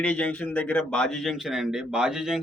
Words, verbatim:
Junction దగ్గర bhaji junction అండి. Bhaji junction